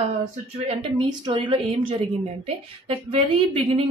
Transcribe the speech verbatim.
సిచ్యువే అంటే మీ స్టోరీలో ఏం జరిగింది అంటే లైక్ వెరీ బిగినింగ్